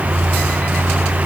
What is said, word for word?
(no speech)